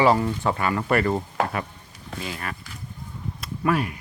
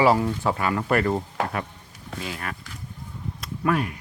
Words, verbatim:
ลองสอบถามน้องเป้ยดูนะครับนี่ฮะไม่